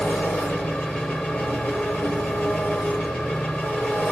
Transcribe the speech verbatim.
(no speech)